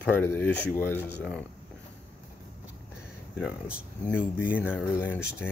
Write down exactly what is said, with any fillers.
part of the issue was, is, um, you know, I was newbie and not really understand.